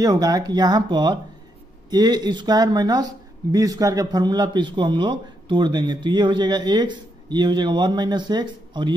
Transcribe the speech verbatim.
ये होगा कि यहाँ पर ए स्क्वायर माइनस बी स्क्वायर का फॉर्मूला पे इसको हम लोग तोड़ देंगे। तो ये हो जाएगा एक्स, ये हो जाएगा वन माइनस एक्स और ये